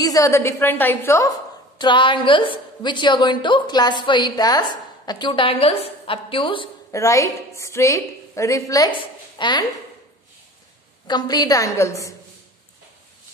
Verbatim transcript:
These are the different types of triangles which you are going to classify it as acute angles, obtuse, right, straight, reflex and complete angles.